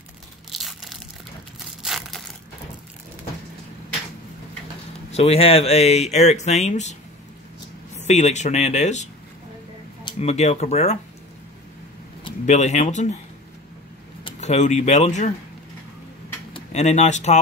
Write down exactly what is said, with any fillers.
So we have a Eric Thames, Felix Hernandez, Miguel Cabrera, Billy Hamilton, Cody Bellinger, and a nice top